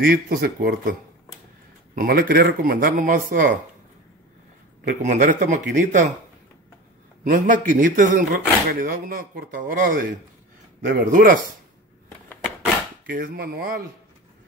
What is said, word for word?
Esto se corta. Nomás le quería recomendar nomás a recomendar esta maquinita. No es maquinita, es en realidad una cortadora de, de verduras, que es manual.